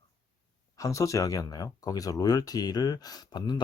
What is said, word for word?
항소 제약이었나요? 거기서 로열티를 받는다